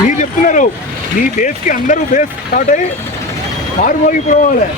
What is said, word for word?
మీరు చెప్తున్నారు మీ బేస్కి అందరూ బేస్ స్టార్ట్ అయ్యి మారుమోగిపోవాలి.